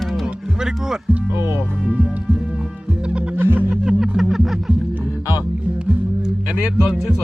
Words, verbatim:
very good โอ้เอาอันนี้โดนชิ้นส่วน